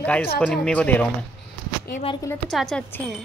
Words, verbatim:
Guys इसको निम्मी को दे रहा हूँ मैं। एक बार के लिए तो चाचा अच्छे हैं।